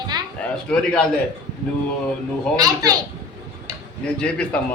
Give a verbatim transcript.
Story కాదే నువ్వు నువ్వు హోంవర్క్ నేను చేపిస్తామ్మా.